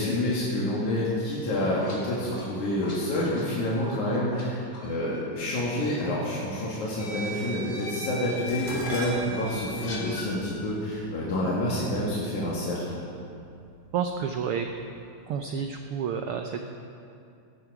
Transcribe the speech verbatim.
Insinuer est-ce que l'anglais, quitte à peut-être se retrouver, heu, seul, peut finalement quand même, heu, changer alors ch on change pas sa vraie nature, mais peut-être s'adapter pour quand même pouvoir se fondre aussi un petit peu, heu, dans la masse et quand même se faire un cercle? Je pense que j'aurais conseillé du coup, heu, à cette